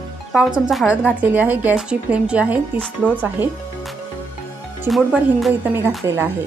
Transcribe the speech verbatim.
पाव चमचा हळद घातलेली आहे। गॅसची फ्लेम जी आहे ती स्लोच आहे। चिमूटभर हिंग इथं मी घातलेला आहे।